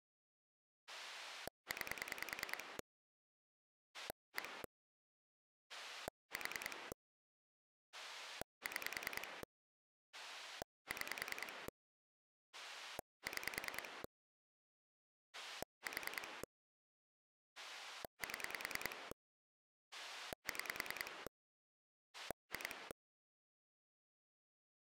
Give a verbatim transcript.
(no speech)